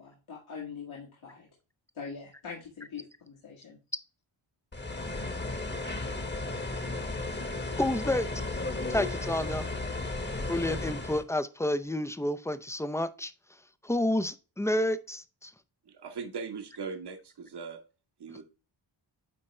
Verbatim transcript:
but only when applied. So yeah, thank you for the beautiful conversation. Who's next? Thank you, Tanya. Brilliant input as per usual. Thank you so much. Who's next? I think David should go next because uh, he was